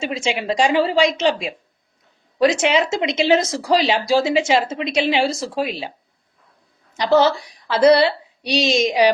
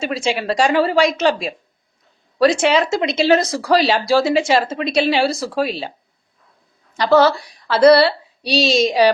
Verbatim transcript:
പിടിച്ചേക്കുന്നത്. കാരണം ഒരു വൈക്ലഭ്യം, ഒരു ചേർത്ത് പിടിക്കലിന് ഒരു സുഖമില്ല. അബ്ജോദിന്റെ ചേർത്ത് പിടിക്കലിന് ഒരു സുഖമില്ല. അപ്പോ അത് ഈ